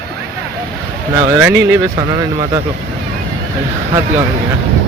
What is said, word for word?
நான் ரன்னிங்லேயே பேசுவேன், அதனால் இந்த மாதிரி தான் இருக்கும். ஹாப்பியாக வாங்க.